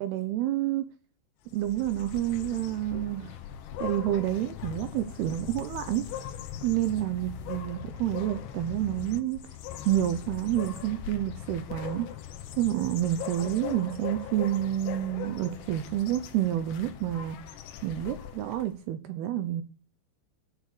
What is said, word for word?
Cái đấy đúng là nó hơi tại vì hồi đấy cảm giác lịch sử nó cũng hỗn loạn ấy. Nên là mình, mình cũng không ấy được, cảm giác nó nhiều quá, nhiều thông tin lịch sử quá. Nhưng mà mình thấy mình xem phim lịch sử Trung Quốc nhiều đến mức mà mình biết rõ lịch sử, cảm giác là mình